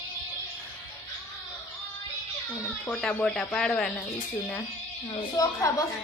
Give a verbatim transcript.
ફોટા બોટા પાડવાના વિશુના. ચોખા બસ